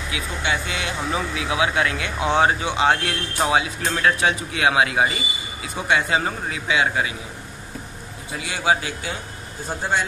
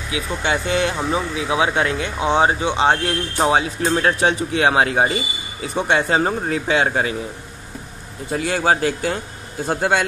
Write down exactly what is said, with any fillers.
कि इसको कैसे हम लोग रिकवर करेंगे और जो आज ये चौवालीस किलोमीटर चल चुकी है हमारी गाड़ी, इसको कैसे हम लोग रिपेयर करेंगे। तो चलिए एक बार देखते हैं। तो सबसे पहले